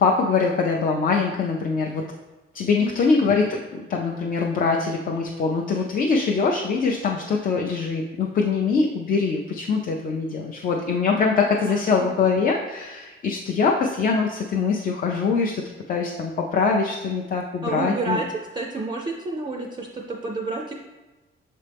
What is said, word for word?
Папа говорил, когда я была маленькая, например, вот тебе никто не говорит, там, например, убрать или помыть пол. Ну, ты вот видишь, идешь, видишь, там что-то лежит. Ну, подними, убери. Почему ты этого не делаешь? Вот. И у меня прям так это засело в голове, и что я постоянно вот с этой мыслью хожу и что-то пытаюсь там поправить, что не так, А убрать. убирать, кстати, можете на улице что-то подобрать?